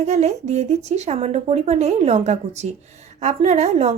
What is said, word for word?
গেলে দিয়ে দিচ্ছি সামান্য পরিমাণে লঙ্কা কুচি। আপনারা লঙ্কা